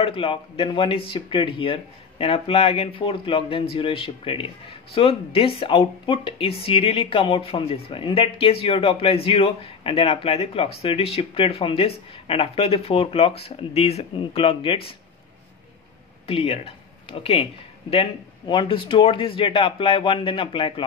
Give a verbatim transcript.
third clock, then one is shifted here, then apply again fourth clock, then zero is shifted here. So this output is serially come out from this one. In that case you have to apply zero and then apply the clock. So it is shifted from this, and after the four clocks these clock gets cleared. Okay, then want to store this data, apply one, then apply clock.